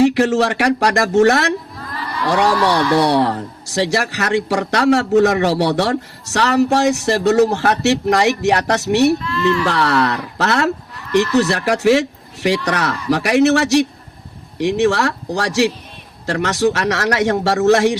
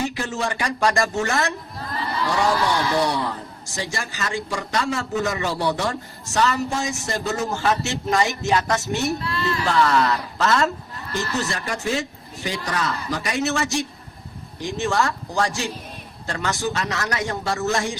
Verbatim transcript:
dikeluarkan pada bulan Ramadan. Sejak hari pertama bulan Ramadan sampai sebelum khatib naik di atas mi mimbar. Paham? Itu zakat fit fitrah. Maka ini wajib. Ini wa wajib. Termasuk anak-anak yang baru lahir